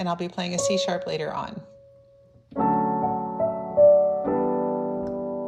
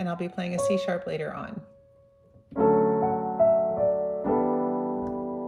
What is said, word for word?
and I'll be playing a C sharp later on.